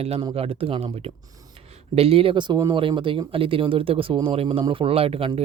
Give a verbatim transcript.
എല്ലാം നമുക്ക് അടുത്ത് കാണാൻ പറ്റും. ഡൽഹിയിലൊക്കെ സൂ എന്ന് പറയുമ്പോഴത്തേക്കും അല്ലെങ്കിൽ തിരുവനന്തപുരത്തൊക്കെ സൂ എന്ന് പറയുമ്പോൾ നമ്മൾ ഫുള്ളായിട്ട് കണ്ട്